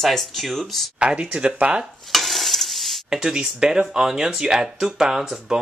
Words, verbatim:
sized cubes. Add it to the pot. And to this bed of onions, you add two pounds of bone